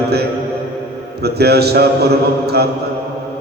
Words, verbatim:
പ്രത്യാശാപൂർവം കാത്ത്